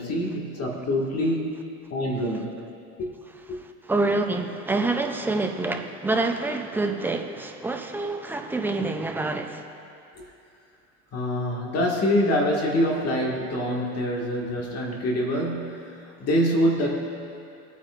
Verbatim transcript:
See, it's absolutely fine film. Oh, really? I haven't seen it yet, but I've heard good things. What's so captivating about it? Uh, the sheer diversity of life down there is just incredible. They showed the